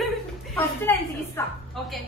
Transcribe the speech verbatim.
First నేను తీస్తా. Okay